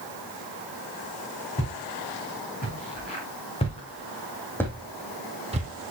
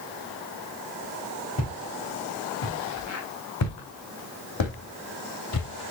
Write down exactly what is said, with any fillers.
(no speech)